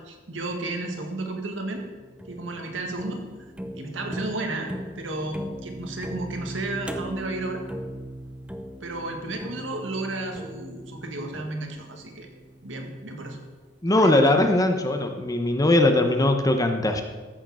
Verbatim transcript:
Yo quedé en el segundo capítulo también, que como en la mitad del segundo, y me estaba pareciendo buena, pero que no sé, como que no sé hasta dónde va a ir ahora. Pero el primer capítulo logra su, su objetivo, o sea, me enganchó, así que bien, bien por eso. No, la, la verdad que engancho. Bueno, mi, mi novia la terminó creo que anteayer.